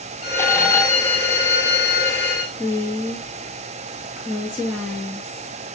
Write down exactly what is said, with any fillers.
Breathe. Close your eyes.